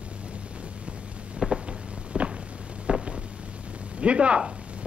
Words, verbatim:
Gita